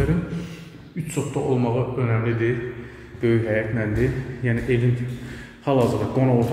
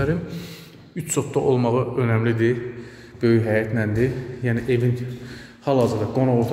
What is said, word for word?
üç otaqda olmağı önəmlidir. Böyük həyət nədir? Yəni evin hal-hazırda qonaq